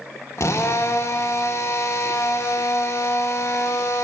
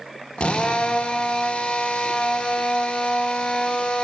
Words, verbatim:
(no speech)